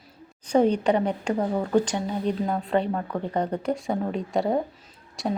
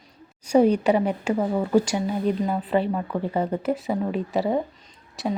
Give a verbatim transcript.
So ಈ ಥರ ಮೆತ್ತಗಾಗೋವರೆಗೂ ಚೆನ್ನಾಗಿ ಇದನ್ನ ಫ್ರೈ ಮಾಡ್ಕೋಬೇಕಾಗುತ್ತೆ. ಸೊ ನೋಡಿ ಈ ಥರ ಚೆನ್ನಾಗಿ